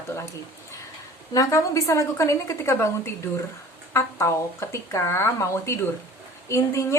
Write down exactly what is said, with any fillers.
Satu lagi. Nah, kamu bisa lakukan ini ketika bangun tidur atau ketika mau tidur. Intinya